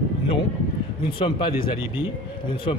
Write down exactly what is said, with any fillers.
Non, nous ne sommes pas des alibis, nous ne sommes